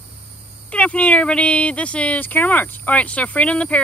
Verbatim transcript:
Good afternoon, everybody. This is Karen Martz. All right, so Freedom the Parrot